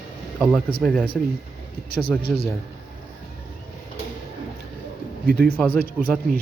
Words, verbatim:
Allah kısmet ederse bir gideceğiz, bakacağız yani. Videoyu fazla uzatmayacağım.